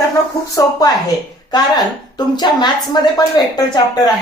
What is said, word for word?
खूप सोपं आहे, कारण तुमच्या मॅथ्स मध्ये पण वेक्टर चॅप्टर आहे.